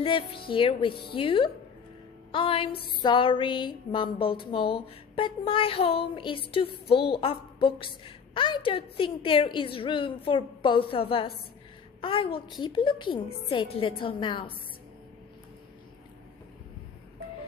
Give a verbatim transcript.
live here with you? I'm sorry, mumbled Mole, but my home is too full of books. I don't think there is room for both of us. I will keep looking, said Little Mouse.